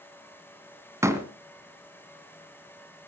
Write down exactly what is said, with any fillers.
(no speech)